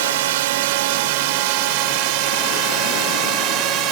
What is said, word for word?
(no speech)